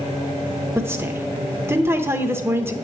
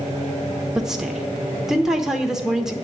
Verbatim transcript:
But stay. Didn't I tell you this morning to